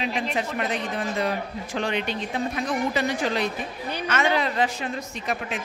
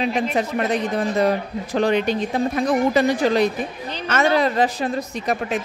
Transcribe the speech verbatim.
ಅಂತ ಸರ್ಚ್ ಮಾಡಿದಾಗ ಇದು ಒಂದು ಚಲೋ ರೇಟಿಂಗ್ ಇತ್ತು ಮತ್ತು ಹಂಗೆ ಊಟನೂ ಚಲೋ ಐತಿ ಆದ್ರೆ ರಶ್ ಅಂದ್ರೆ ಸಿಕ್ಕಾಪಟ್ಟೆ